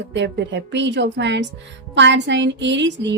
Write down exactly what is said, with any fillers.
सकते हैं। फिर है page of hands, fire sign Aries, Leo